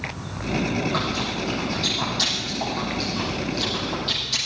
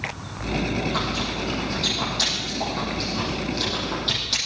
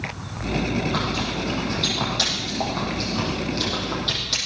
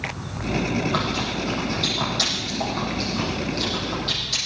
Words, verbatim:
(no speech)